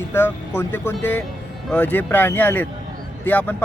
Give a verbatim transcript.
इथं कोणते कोणते जे प्राणी आलेत ते आपण